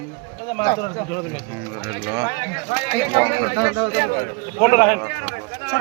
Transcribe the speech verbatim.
Phone রাখেন।